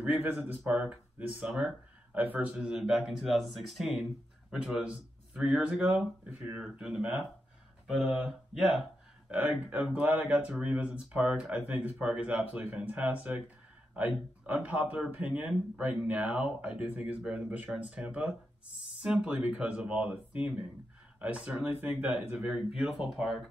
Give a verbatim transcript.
Revisit this park this summer. I first visited back in two thousand sixteen, which was three years ago, if you're doing the math. But uh, yeah, I, I'm glad I got to revisit this park. I think this park is absolutely fantastic. I, unpopular opinion, right now, I do think it's better than Busch Gardens Tampa, simply because of all the theming. I certainly think that it's a very beautiful park,